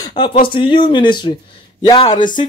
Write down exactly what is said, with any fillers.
Apostle U Ministry. Yeah, receive